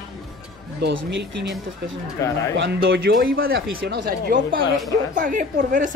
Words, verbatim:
dos mil quinientos pesos. Caray. Cuando yo iba de aficionado, o sea, no, yo pagué, yo pagué por ver ese